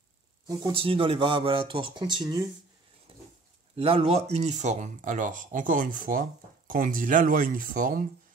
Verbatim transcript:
On continue dans les variables aléatoires continues. La loi uniforme. Alors, encore une fois, quand on dit la loi uniforme,